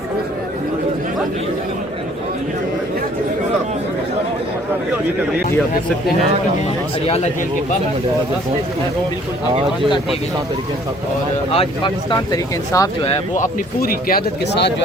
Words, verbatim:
ये आप देख सकते हैं अरियाला जेल के बंद आज पाकिस्तान तरीके इंसाफ जो है वो अपनी पूरी क़यादत के साथ जो